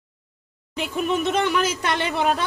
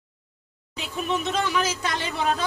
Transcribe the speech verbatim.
দেখুন বন্ধুরা আমার এই তালের বড়াটা